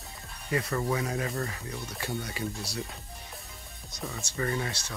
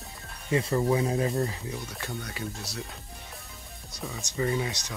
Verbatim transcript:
if or when I'd ever be able to come back and visit. So it's very nice to